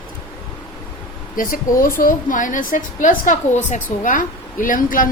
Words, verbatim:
जैसे cos of minus x plus का cos x होगा, इलेवेंथ क्लास